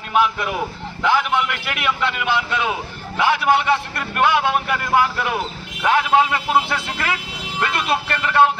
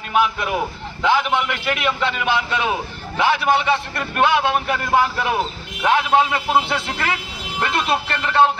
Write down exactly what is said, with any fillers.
निर्माण करो, राजमहल में स्टेडियम का निर्माण करो, राजमहल का स्वीकृत विवाह भवन का निर्माण करो, राजमहल में पूर्व से स्वीकृत विद्युत उपकेंद्र का